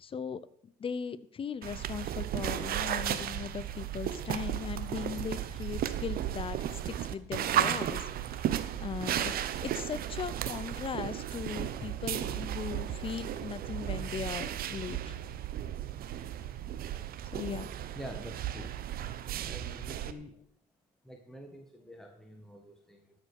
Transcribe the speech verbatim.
So they feel responsible for you know managing other people's time, and being late creates guilt that sticks with them for hours. And it's such a contrast to people who feel nothing when they are late. So yeah. Yeah, that's true. And we see like many things will be happening and all those things.